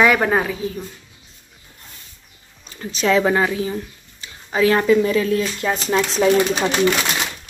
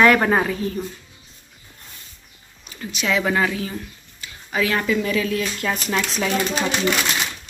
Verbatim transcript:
चाय बना रही हूँ चाय बना रही हूँ और यहाँ पे मेरे लिए क्या स्नैक्स लाई हैं दिखाती हूँ।